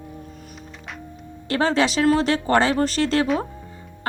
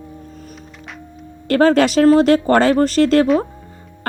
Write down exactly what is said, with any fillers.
এবার গ্যাসের মধ্যে কড়াই বসিয়ে দেব